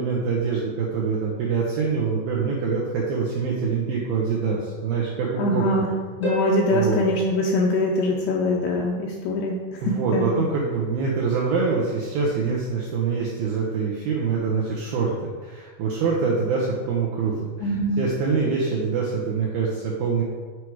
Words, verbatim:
бренд одежды, который я там переоценивал. Например, мне когда-то хотелось иметь олимпийку "Адидас". Знаешь, как упаковку. Ага. Ну, "Адидас", Вот. конечно, в СНГ- это же целая, да, история. Вот. Да. Потом как бы мне это разонравилось, и сейчас единственное, что у меня есть из этой фирмы- это, значит, шорты. Вот шорты "Адидас"- это, по-моему, круто. Все Мгм. остальные вещи "Адидас"- это, мне кажется, полный